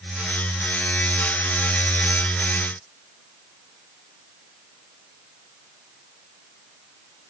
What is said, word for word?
(no speech)